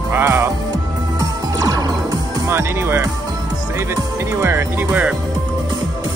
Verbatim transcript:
Wow. Come on, anywhere. Save it anywhere, anywhere.